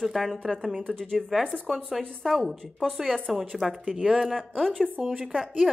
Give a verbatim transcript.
ajudar no tratamento de diversas condições de saúde. Possui ação antibacteriana, antifúngica e